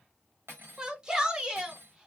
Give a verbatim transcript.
I'll kill you!